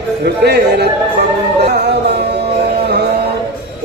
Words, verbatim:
ऋतेरत्वं